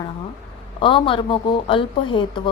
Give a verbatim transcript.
अमर्मगो अल्पहेत्व